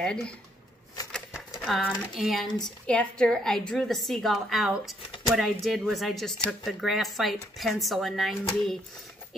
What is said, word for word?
Um, and after I drew the seagull out, what I did was I just took the graphite pencil, a nine B,